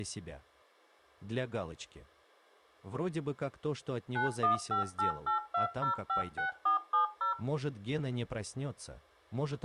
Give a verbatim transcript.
себя. Для галочки. Вроде бы как то, что от него зависело, сделал, а там как пойдет. Может, Гена не проснется, может,